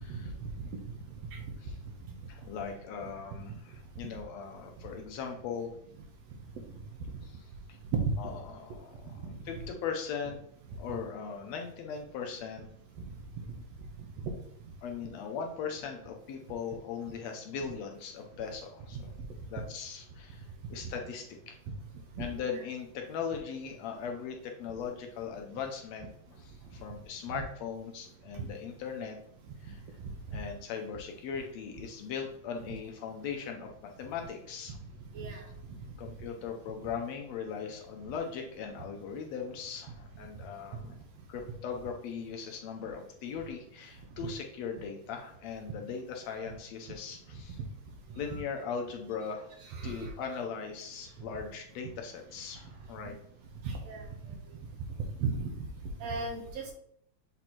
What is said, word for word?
Like, um, you know, uh, for example, uh, fifty percent or uh, ninety-nine percent, I mean, uh, one percent of people only has billions of pesos. So that's a statistic. And then in technology, uh, every technological advancement from smartphones and the internet and cybersecurity is built on a foundation of mathematics. Computer programming relies on logic and algorithms, and uh, cryptography uses number of theory to secure data, and the data science uses linear algebra to analyze large data sets. Right. Yeah. And just